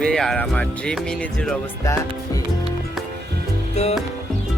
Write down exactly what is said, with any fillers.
আর আমার ড্রিম মিনিজের অবস্থা। তো